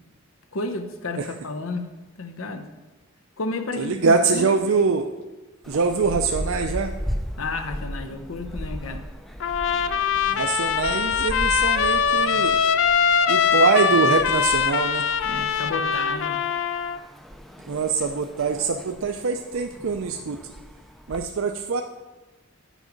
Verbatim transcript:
coisa que os caras ficam falando, tá ligado? Comer pra... Tô ligado, você já ouviu, já ouviu Racionais já? Ah, Racionais, eu curto, né, cara? Racionais, eles são meio que o pai do rap nacional, né? É, Sabotagem. Nossa, Sabotagem. Sabotagem faz tempo que eu não escuto. Mas pra te falar...